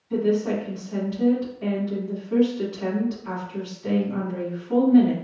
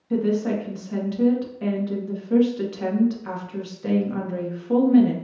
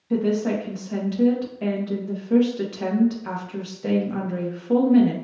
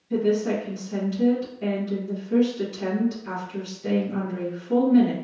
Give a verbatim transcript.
To this I consented, and in the first attempt, after staying under a full minute